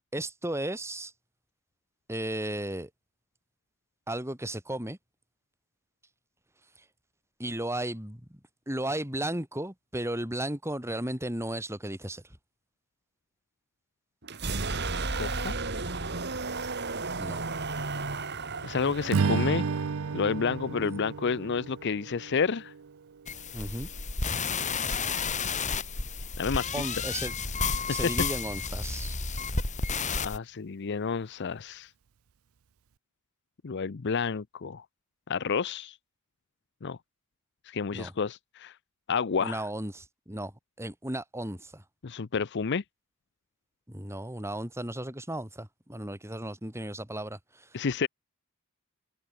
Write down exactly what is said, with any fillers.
Esto es eh, algo que se come y lo hay, lo hay blanco, pero el blanco realmente no es lo que dice ser. ¿Coco? Es algo que se come, lo hay blanco, pero el blanco es- no es lo que dice ser. Ujú. Dame más On- pistas. es el- se divide en onzas. Ah, se divide en onzas. Lo hay blanco. ¿Arroz? No. Es que hay muchas No, cosas. Agua. una onza. No, en una onza. ¿Es un perfume? No, una onza, no sabes lo que es una onza. Bueno, no, quizás no, no tiene esa palabra. Sí sé.